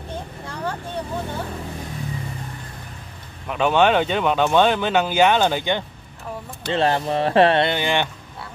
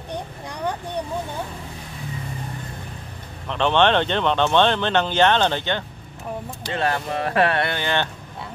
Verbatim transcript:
Mặc đồ mới rồi chứ, mặc đồ mới mới nâng giá lên được chứ. Chứ làm